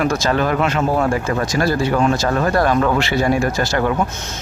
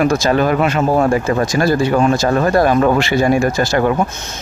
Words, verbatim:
কিন্তু চালু হওয়ার কোনো সম্ভাবনা দেখতে পাচ্ছি না। যদি কখনো চালু হয় তাহলে আমরা অবশ্যই জানিয়ে দেওয়ার চেষ্টা করব।